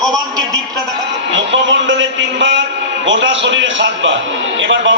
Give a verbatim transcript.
ভগবানকে দীপটা দেখা মুখমণ্ডলে তিনবার, গোটা শরীরে সাতবার। এবার